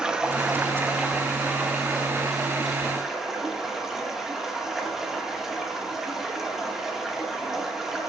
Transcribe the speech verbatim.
(no speech)